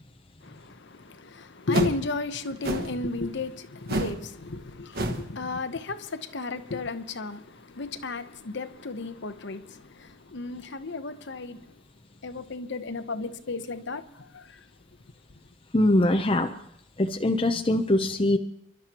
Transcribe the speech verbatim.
I enjoy shooting in vintage caves. Uh, they have such character and charm, which adds depth to the portraits. Mm, have you ever tried, ever painted in a public space like that? Hmm, I have. It's interesting to see